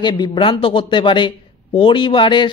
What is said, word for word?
বিভ্রান্ত করতে পারে। পরিবারের